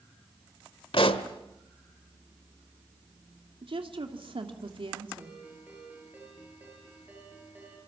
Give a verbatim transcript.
A gesture of assent was the answer.